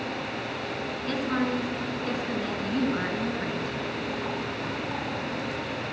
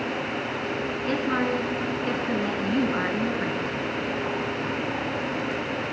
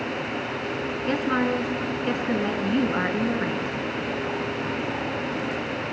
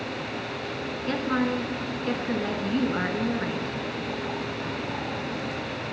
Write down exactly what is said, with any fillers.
If Marty, if the that you are in the frame.